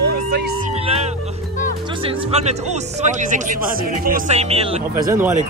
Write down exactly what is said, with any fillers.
cinq six mille ans. Ça, tu prends le métro, c'est sûr que les éclipses. Pour cinq mille. On faisait, nous, à l'école.